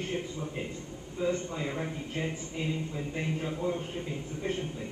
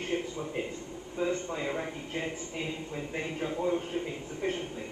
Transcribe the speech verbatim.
Ships were hit, first by Iraqi jets aiming to endanger oil shipping sufficiently